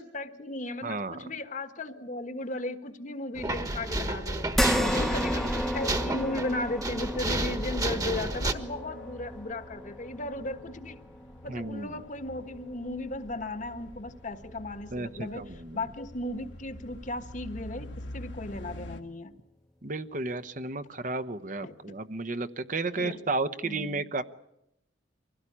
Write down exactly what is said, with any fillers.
Respect ही नहीं है मतलब कुछ हाँ। भी आजकल बॉलीवुड वाले कुछ भी मूवी ले उठा के बना देते हैं। कभी ऐसी मूवी बना देते हैं जिससे रिलीजियन जज हो जाता है मतलब बहुत बुरा बुरा कर देते हैं इधर-उधर कुछ भी मतलब उन लोगों का हुँ। कोई मोटिव मूवी बस बनाना है उनको बस पैसे कमाने से पैसे मतलब है। कमाने बाकी उस मूवी के थ्रू क्या सीख दे रहे हैं इससे भी कोई लेना-देना नहीं है। बिल्कुल यार सिनेमा खराब हो गया अब तो अब मुझे लगता है कहीं न कहीं साउथ की रीमेक